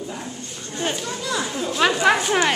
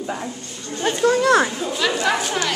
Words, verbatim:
What's going on? My flashlight.